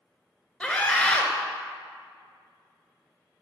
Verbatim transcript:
(no speech)